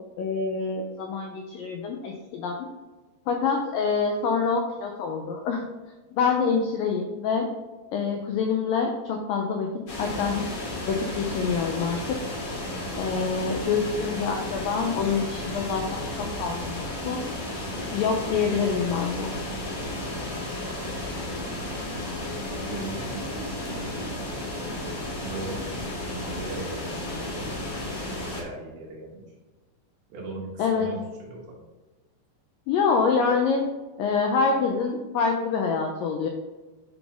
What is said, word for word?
eee, zaman geçirirdim eskiden. Fakat eee, sonra o pilot oldu. Ben de hemşireyim ve eee, kuzenimle çok fazla vakit, hatta hiç vakit geçirmiyorum artık. Eee gördüğüm bir akrabam onun dışında zaten çok fazla yok diyebilirim bazen. Ya da onun bir Evet. kısıtlaması söylüyor falan. Yo yani eee, herkesin farklı bir hayatı oluyor.